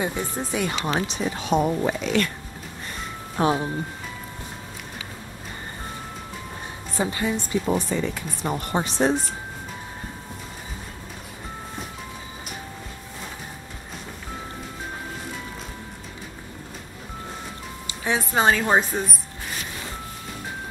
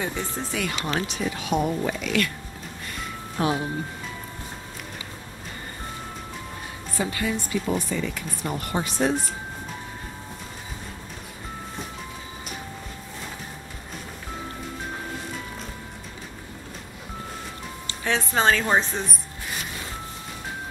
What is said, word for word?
So this is a haunted hallway. Um, sometimes people say they can smell horses. I didn't smell any horses.